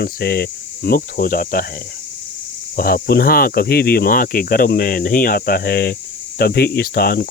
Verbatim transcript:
से मुक्त हो जाता है। वह पुनः कभी भी माँ के गर्भ में नहीं आता है, तभी इस स्थान